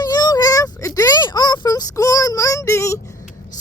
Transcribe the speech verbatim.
You have a day off from school on Monday.